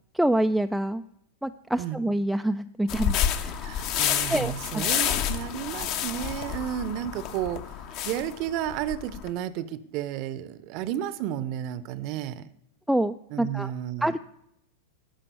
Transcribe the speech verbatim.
今日はいいやが、ま、明日もうん。いいやみたいな。で、うん、それはありますね。うん、なんかこう、やる気がある時とない時ってありますもんね、なんかね。そう、うーなんか、あるん。